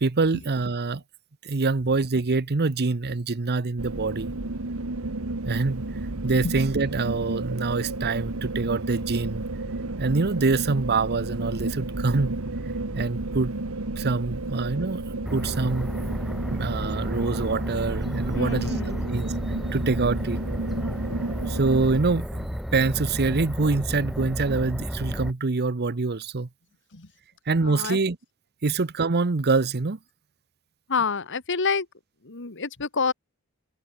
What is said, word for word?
People, uh, young boys, they get you know jinn and jinnat in the body, and they're saying that, oh, now it's time to take out the jinn. And you know there's some babas and all, they should come and put some uh, you know put some uh, rose water and what are some things to take out it. So you know parents would say, hey, go inside, go inside, otherwise it will come to your body also. And Uh, mostly it should come on girls, you know. huh, I feel like mm, it's because